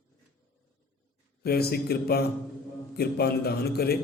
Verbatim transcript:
ਐਸੀ ਕਿਰਪਾ ਕਿਰਪਾ ਨਿਧਾਨ ਕਰੇ।